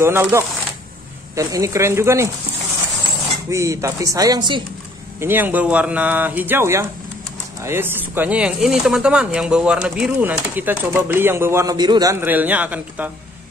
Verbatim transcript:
Donald Duck. Dan ini keren juga nih. Wih, tapi sayang sih, ini yang berwarna hijau ya. Saya sih sukanya yang ini teman-teman, yang berwarna biru. Nanti kita coba beli yang berwarna biru dan relnya akan kita